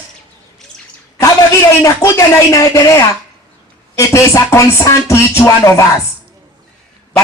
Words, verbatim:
Kama vile inakuja na inaendelea, it is a concern to each one of us.